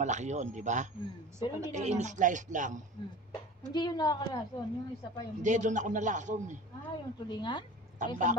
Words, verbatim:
Malaki yun, di ba? Hmm. Pero hindi eh, in-slice lang. Hmm. Hindi yung nakakalason, yung isa pa yung... Hindi, doon ako nalason eh. Ah, yung tulingan? Tambak.